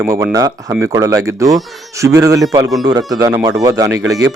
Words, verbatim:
ಕಾರ್ಯಕ್ರಮವನ್ನ ಹಮ್ಮಿಕೊಳ್ಳಲಾಗಿದ್ದು ಶಿಬಿರದಲ್ಲಿ ಪಾಲ್ಗೊಂಡು ರಕ್ತದಾನ ಮಾಡುವ ದಾನಿಗಳಿಗೆ